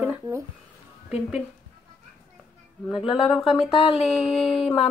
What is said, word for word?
Pin, pin. Naglalaro kami tali. Mami.